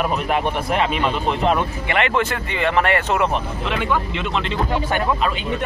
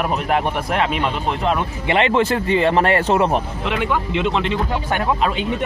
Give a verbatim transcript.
ভৱিতা আগত আছে আমি মাজত বহিছো আৰু গেলাৰীত বহিছে মানে সৌৰভত তো তেনেকুৱা ভিডিঅ'টো কণ্টিনিউ কৰি থাকক চাই থাকক আৰু এইখিনি